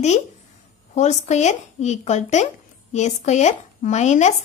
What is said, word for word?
the whole square equal to a square minus